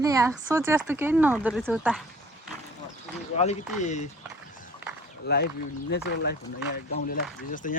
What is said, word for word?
नि यहाँ सोचे जस्तो केही नहुँदो रहेछ उता अलिकति लाइफ नेचुरल लाइफ भन्दा यहाँ गाउँले लाइफ जस्तो यहाँ